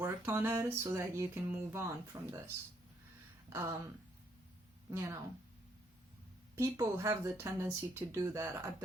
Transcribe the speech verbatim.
worked on it so that you can move on from this. Um, you know, people have the tendency to do that. I've